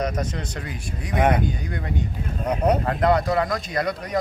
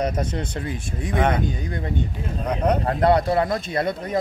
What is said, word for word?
La estación de servicio, iba y venía, iba y venía. Andaba toda la noche y al otro día